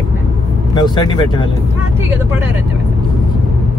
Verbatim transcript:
मैं उस साइड नहीं बैठने वाला। हाँ ठीक है, तो पड़े रहते वैसे।